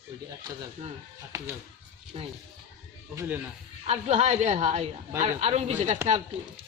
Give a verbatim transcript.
ওইটা একটা যাও হ্যাঁ একটা যাও নাই ওইলে না আর তো হাই রে হাই আর আর বেশি কাজ না